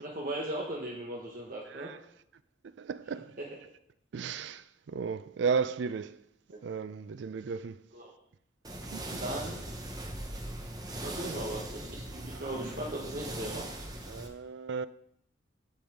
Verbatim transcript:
Da vorbei ist ja auch daneben, wie man so schön sagt, ne? Oh, ja, schwierig ähm, mit den Begriffen. Dann, was ist noch was? Ich, ich bin mal gespannt auf das nächste Thema. Äh,